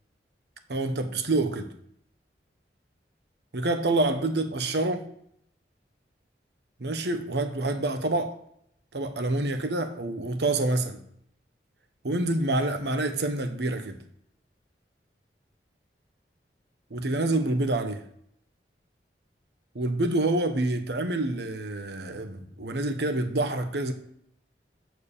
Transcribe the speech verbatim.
او انت بتسلقه كده، وبعد كده تطلع البيض ده تقشره. ماشي، وهات وهات بقى طبق، طبق ألمونيا كده و- وطاسة مثلا، وانزل بمعلقة معلقة سمنة كبيرة كده، وتيجي نازل بالبيض عليها. والبيض وهو بيتعمل آه، ونازل كده بيتدحرج كده،